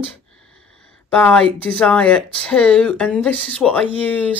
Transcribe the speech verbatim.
by Desire two, and this is what I use